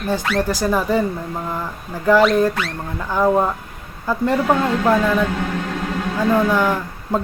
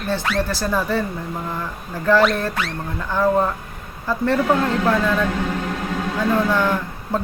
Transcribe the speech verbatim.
netizen natin, may mga nagalit, may mga naawa, at meron pa nga iba na nag ano na mag